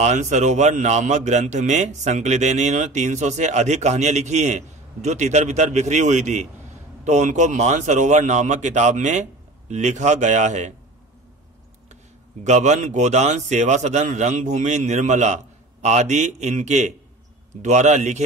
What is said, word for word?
मानसरोवर नामक ग्रंथ में संकलित है। इन्होंने तीन सौ से अधिक कहानियां लिखी हैं जो तितर बितर बिखरी हुई थी, तो उनको मानसरोवर नामक किताब में लिखा गया है। गबन, गोदान, सेवा सदन, रंगभूमि, निर्मला आदि इनके द्वारा लिखे